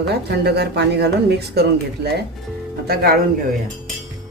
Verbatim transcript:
बघा थंडगार पाणी घालून मिक्स करून घेतलंय. आता गाळून घेऊया.